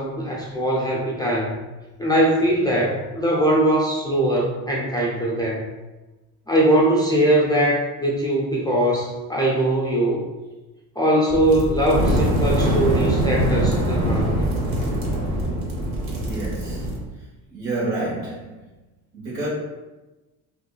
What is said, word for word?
a small happy time, and I feel that the world was slower and kinder then. I want to share that with you because I know you also love simple stories that touch the heart. Yes, you're right. Because